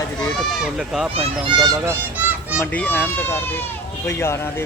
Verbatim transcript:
ਅੱਜ ਰੇਟ ਫੁੱਲ ਗਾਹ ਪੈਂਦਾ ਹੁੰਦਾ ਵਗਾ ਮੰਡੀ ਅਹਿਮਦਗੜ੍ਹ ਦੇ ਬਾਜ਼ਾਰਾਂ ਦੇ